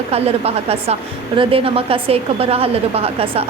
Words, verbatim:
Kalar Bahakasa, Radena Makase Kabara Halar Bahakasa,